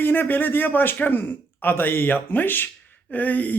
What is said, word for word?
Yine belediye başkan adayı yapmış.